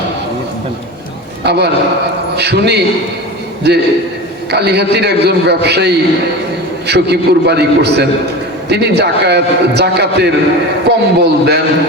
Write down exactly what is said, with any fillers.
আবার শুনি যে কালিহাতির একজন ব্যবসায়ী সখীপুর বাড়ি করছেন, তিনি জাকাত জাকাতের কম্বল দেন।